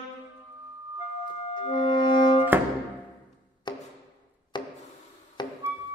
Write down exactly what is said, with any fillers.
(no speech)